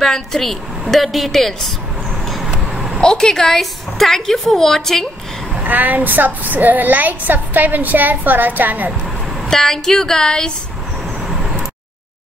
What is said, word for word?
band three, the details. Okay guys, thank you for watching and subs uh, like, subscribe and share for our channel. Thank you guys.